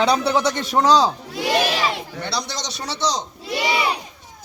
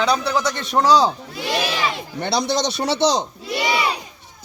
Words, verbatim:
ম্যাডামদের কথা কি শোনো? ম্যাডামদের কথা শোনো তো?